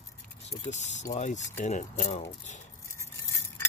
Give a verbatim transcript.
So this slides in and out.